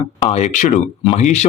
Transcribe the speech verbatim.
ఆ యక్షుడు మహిష